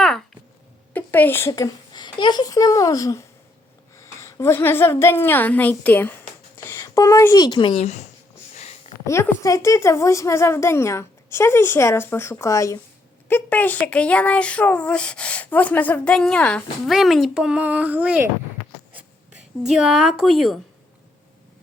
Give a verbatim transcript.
А, підписчики, я щось не можу восьме завдання знайти. Поможіть мені. Якось знайти це восьме завдання. Зараз ще раз пошукаю. Підписчики, я знайшов восьме завдання. Ви мені помогли. Дякую.